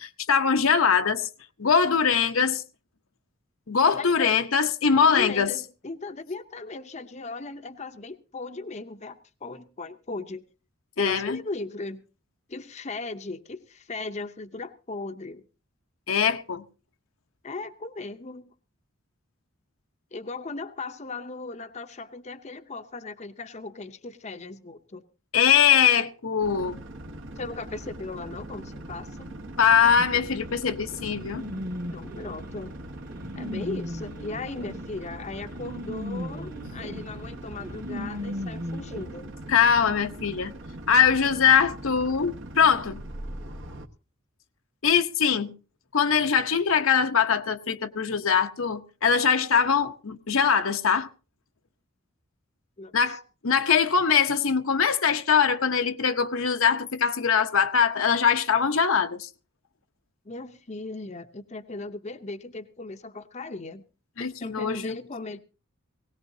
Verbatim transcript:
estavam geladas, gordurengas, gordurentas e molengas. Então, devia estar mesmo, chá de óleo, é aquelas bem podre mesmo, podre, podre, podre. É, né? Livre. Que fede, que fede, é uma fritura podre. Eco. É, eco mesmo. Igual quando eu passo lá no Natal Shopping, tem aquele povo fazendo aquele cachorro quente que fede a esgoto. Eco. Você nunca percebeu lá não, como se passa? Ah, minha filha, eu percebi sim, viu? Então, pronto. É bem isso. E aí, minha filha, aí acordou, aí ele não aguentou madrugada e saiu fugindo. Calma, minha filha. Aí o José Arthur... Pronto. E sim, quando ele já tinha entregado as batatas fritas para o José Arthur, elas já estavam geladas, tá? Na, naquele começo, assim, no começo da história, quando ele entregou para o José Arthur ficar segurando as batatas, elas já estavam geladas. Minha filha, eu tenho pena do bebê que teve que comer essa porcaria. Ai, que nojo. Ele comer...